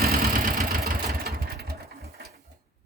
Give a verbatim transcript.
(no speech)